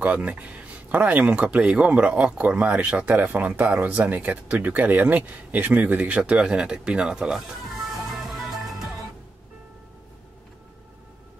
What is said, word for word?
adni. Ha rányomunk a play gombra, akkor már is a telefonon tárolt zenéket tudjuk elérni, és működik is a történet egy pillanat alatt.